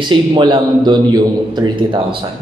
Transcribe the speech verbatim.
save mo lang doon yung thirty thousand.